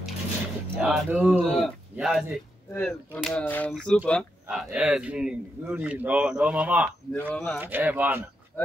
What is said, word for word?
Aduh. Ya sih. Eh, kuna msupa? Ah, yes, ni ni ndo ndo mama. Ndio mama. Eh, bwana.